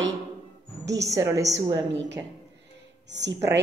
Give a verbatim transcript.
dissero le sue amiche. Si prese